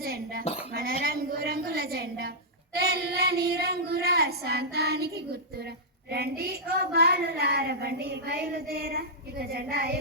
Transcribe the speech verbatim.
జెండా మన రంగు రంగుల జెండా తెల్లని రంగురా శాంతానికి గుర్తురా రండి ఓ బాలులార బండి బయలుదేరా ఇక జెండా